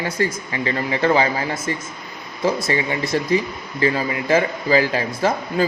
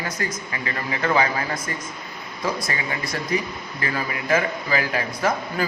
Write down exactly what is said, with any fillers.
Minus six and denominator Y minus six. तो second condition थी denominator twelve times the